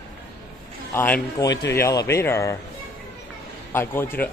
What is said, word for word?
I'm going to the elevator. I'm going to the